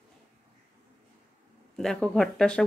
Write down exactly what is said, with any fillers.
দেখো ঘরটা সব